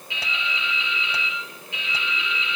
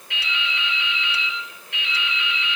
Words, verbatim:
(no speech)